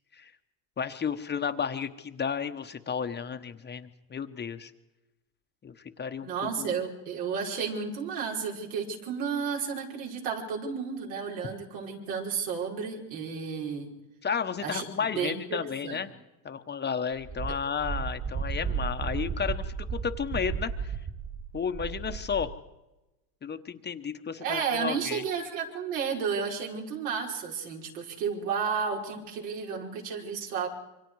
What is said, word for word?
Eu acho que o frio na barriga que dá, hein? Você tá olhando e vendo. Meu Deus, eu ficaria um Nossa, pouco. eu, eu achei muito massa. Eu fiquei tipo, nossa, eu não acreditava. Todo mundo, né, olhando e comentando sobre. E Ah, você tava com achei mais bem gente também, né? interessante. Tava com a galera, então, ah, então aí é má. Aí o cara não fica com tanto medo, né? Pô, imagina só. Eu não tinha entendido que você tava É, com eu nem alguém. cheguei a ficar com medo. Eu achei muito massa, assim. Tipo, eu fiquei, uau, que incrível. Eu nunca tinha visto algo.